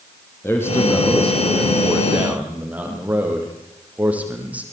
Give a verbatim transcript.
There stood the hostman, and poured down from the mountain road horsemen's